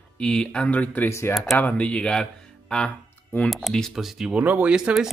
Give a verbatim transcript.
y Android trece acaban de llegar a un dispositivo nuevo, y esta vez